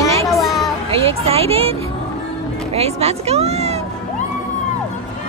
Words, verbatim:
Next, are you excited? Ray's about to go on.